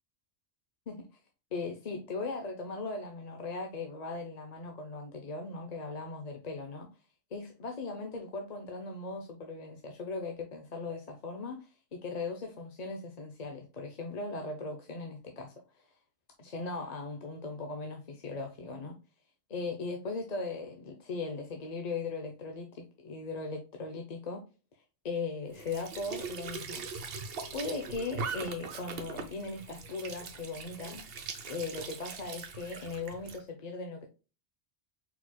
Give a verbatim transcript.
Eh, sí, te voy a retomar lo de la menorrea que va de la mano con lo anterior, ¿no? Que hablábamos del pelo, ¿no? Es básicamente el cuerpo entrando en modo supervivencia. Yo creo que hay que pensarlo de esa forma y que reduce funciones esenciales, por ejemplo, la reproducción en este caso, yendo a un punto un poco menos fisiológico, ¿no? Eh, y después esto de, sí, el desequilibrio hidroelectrolítico, hidroelectrolítico eh, se da por lo mismo. Puede que eh, cuando tienen estas purgas que vomitan, eh, lo que pasa es que en el vómito se pierden lo que